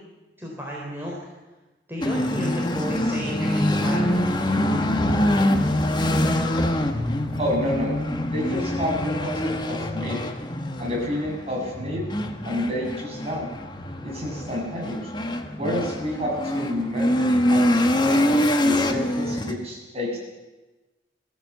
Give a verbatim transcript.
to buy milk, they don't hear the boy saying anything. Oh, no, no. They just have the concept of need and the feeling of need, and they just have. It's instantaneous. Whereas we have to mentally have which takes